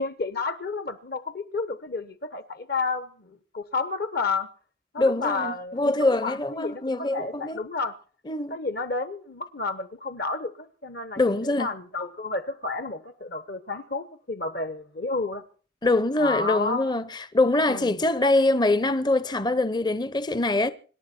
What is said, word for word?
như chị nói trước đó, mình cũng đâu có biết trước được cái điều gì có thể xảy ra. Cuộc sống nó rất là nó đúng rất là rồi, vô thường ấy, đúng không? Nhiều khi cũng không biết. Đúng rồi. Ừ. Cái gì nó đến bất ngờ mình cũng không đỡ được đó. Cho nên là đúng rồi, đầu tư về sức khỏe là một cái sự đầu tư sáng suốt khi mà về nghỉ hưu đó. Đúng rồi, đúng rồi. Đúng là chỉ trước đây mấy năm thôi chả bao giờ nghĩ đến những cái chuyện này ấy.